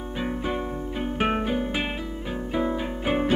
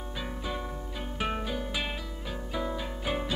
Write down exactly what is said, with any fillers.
(no speech)